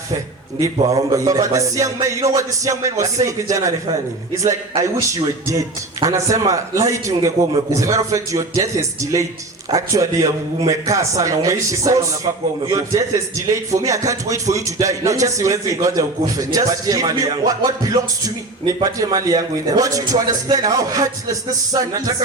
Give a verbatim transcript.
Ndipo aomba ile habari. But this young man, you know what this young man was saying? Kijana alifanya nini? He's like, I wish you were dead. Anasema light ungekuwa umekufa. As a matter of fact, your death is delayed. Actually umekaa sana, umeishi sana, unafaa kuwa umekufa. Your death is delayed. For me, I can't wait for you to die. Now just siwezi ngoja ukufe. Nipatie mali yangu. What what belongs to me? Nipatie mali yangu ile. I want you to understand how heartless this son is.